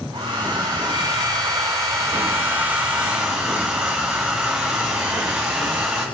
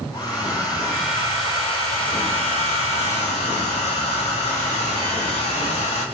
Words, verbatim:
(no speech)